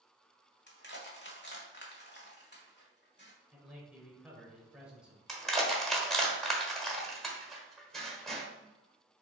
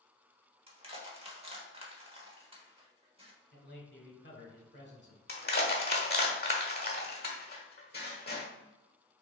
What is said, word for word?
Lanky recovered his presidency.